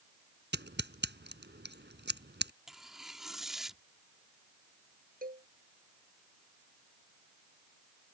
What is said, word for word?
(no speech)